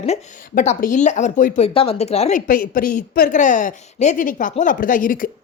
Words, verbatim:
But அப்படி இல்லை, அவர் போயிட்டு போயிட்டு தான் வந்துக்கிறாரு. இப்போ இப்போ இப்போ இருக்கிற நேற்று இன்னைக்கு பார்க்கும்போது அப்படி தான் இருக்குது.